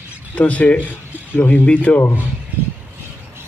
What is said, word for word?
Entonces los invito